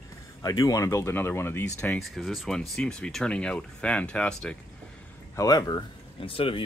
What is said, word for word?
I do want to build another one of these tanks because this one seems to be turning out fantastic. However, instead of